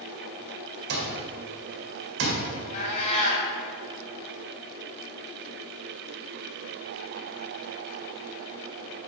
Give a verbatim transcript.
(no speech)